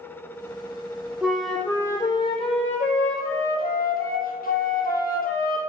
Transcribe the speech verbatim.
(no speech)